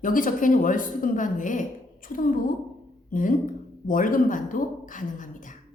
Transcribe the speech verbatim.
여기 적혀있는 월수금반 외에 초등부는 월금반도 가능합니다.